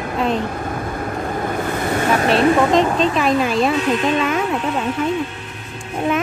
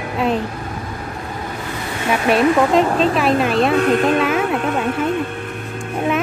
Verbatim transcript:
Đây, đặc điểm của cái cái cây này á, thì cái lá này các bạn thấy nè, cái lá